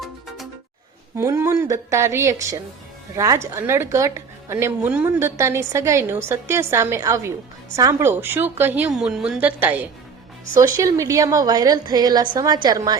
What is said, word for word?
Munmun Datta reaction. રાજ અનડગઢ અને મુનમુન દત્તાની સગાઈનું સત્ય સામે આવ્યું. સાંભળો શું કહ્યું મુનમુન દત્તાએ. સોશિયલ મીડિયામાં વાયરલ થયેલા સમાચારમાં